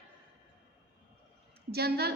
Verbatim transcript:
general